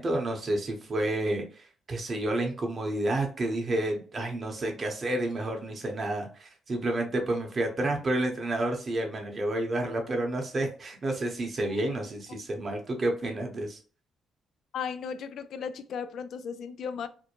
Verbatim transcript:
No sé si fue, qué sé yo, la incomodidad que dije, ay, no sé qué hacer y mejor no hice nada. Simplemente pues me fui atrás, pero el entrenador sí, al menos llegó a ayudarla, pero no sé, no sé si hice bien, no sé si hice mal. ¿Tú qué opinas de eso? Ay, no, yo creo que la chica de pronto se sintió mal.